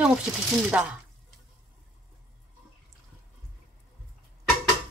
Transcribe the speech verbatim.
소용없이 빚습니다.